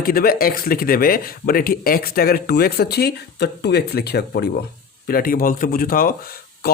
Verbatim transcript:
लिखिदेवे x लिखिदेवे but ये x जगह to x अच्छी तो टू एक्स लिखा पड़ो पिला ठीक भलसे बुझुथाओ।